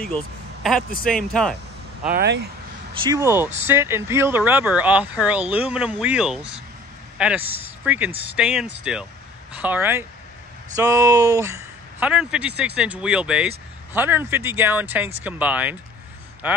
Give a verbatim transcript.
Eagles at the same time. All right. She will sit and peel the rubber off her aluminum wheels at a freaking standstill. All right. So one hundred fifty-six inch wheelbase, one hundred fifty gallon tanks combined.